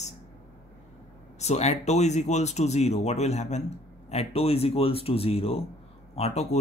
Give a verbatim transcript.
So at tau is equals to zero, what will happen? At tau is equals to zero, autocoulomb